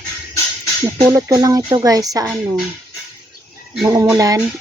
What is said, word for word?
Napulot ko lang ito guys sa ano, nung umulan.